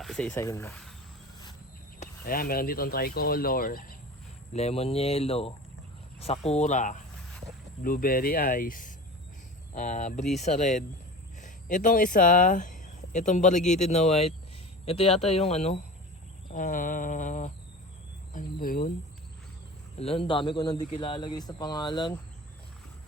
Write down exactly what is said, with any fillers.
isa-isahin mo. Ayan, meron dito ang tricolor, lemon yellow, sakura, blueberry ice, uh, brisa red. Itong isa, itong variegated na white, ito yata yung ano, uh, ano ba yun? Alam, dami ko nang di kilala guys na pangalan.